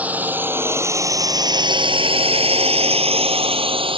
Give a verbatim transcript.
(no speech)